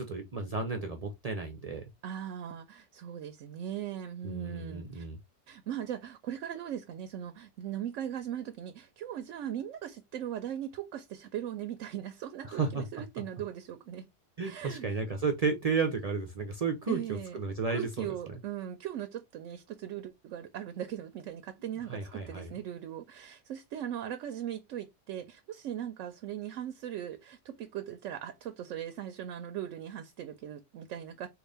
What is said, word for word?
ちょっと、ま、残念というかもったいないんで。ああ、そうですね。ううん。んうん。まあ、じゃあ、これからどうですかね、その、飲み会が始まる時に、今日はじゃあ、みんなが知ってる話題に特化して喋ろうねみたいな、そんな風に決めするっていうのはどうでしょうかね？確かになんかそういうて提案というかあれです。なんかそういう空気を作るええ、のめっちゃ大事そうです空気を、ね。うん、今日のちょっとね、一つルールがあるあるんだけどみたいに勝手になんかはいはいはい。作ってですね、ルールを。そしてあの、あらかじめ言っといて、もしなんかそれに反するトピックだったら、あ、ちょっとそれ最初のあのルールに反してるけど、みたいな感